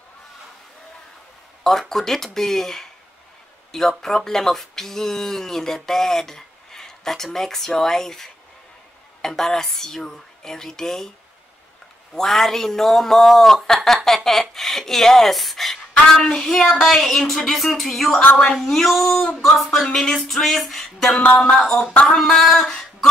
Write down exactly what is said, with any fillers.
Or could it be your problem of peeing in the bed that makes your wife embarrass you every day? Worry no more. Yes, I'm hereby introducing to you our new gospel ministries, the Mama Obama